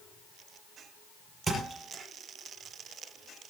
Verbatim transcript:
(no speech)